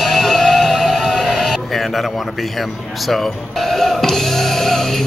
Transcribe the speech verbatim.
and I don't want to be him, so